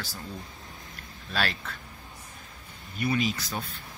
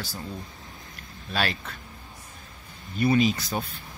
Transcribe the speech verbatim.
person who like unique stuff,